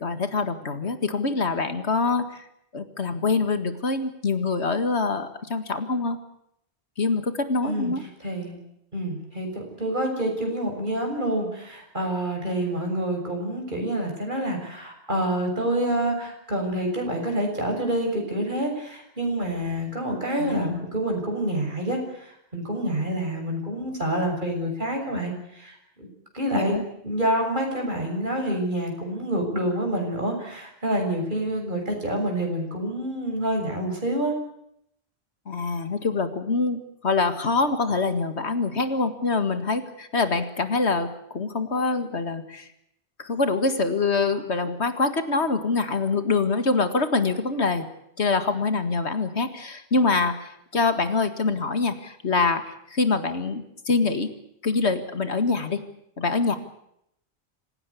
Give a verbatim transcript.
Đoàn thể thao đồng đội á, thì không biết là bạn có, ờ, làm quen v được với nhiều người ở, ờ, ở trong trỏng hông ha? Kiểu mình có kết nối Ừm, hông á? thì ừm, thì tụi tui có chơi chung với một nhóm luôn. Ờ, thì mọi người cũng, kiểu như là, sẽ nói là "Ờ, tôi, ơ, cần thì các bạn có thể chở tui đi", kiểu, kiểu thế. Nhưng mà có một cái là, À. kiểu, mình cũng ngại á, mình cũng ngại là mình cũng sợ làm phiền người khác á bạn. Với lại Hiểu. do mấy cái bạn đó thì nhà cũng ngược đường với mình nữa, nên là nhiều khi người ta chở mình thì mình cũng hơi ngại một xíu á. À, nói chung là cũng, gọi là, khó mà có thể là nhờ vả người khác, đúng hông? Nhưng mà mình thấy thế là bạn cảm thấy là cũng không có, gọi là, không có đủ cái sự, ờ, gọi là, quá quá kết nối mà cũng ngại và ngược đường nữa. Nói chung là có rất là nhiều cái vấn đề, cho nên là không thể nào nhờ vả người khác. Nhưng mà cho bạn ơi, cho mình hỏi nha, là khi mà bạn suy nghĩ, kiểu như là, mình ở nhà đi, bạn ở nhà